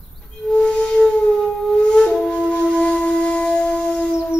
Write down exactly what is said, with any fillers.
(no speech)